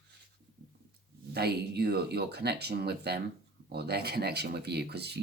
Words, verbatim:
they you your connection with them, or their connection with you, because you